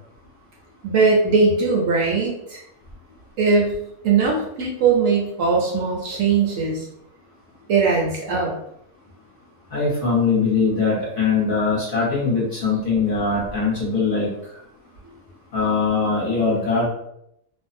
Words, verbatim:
But they do, right? If enough people make all small changes, it adds up. I firmly believe that, and uh, starting with something uh, tangible like uh, your garden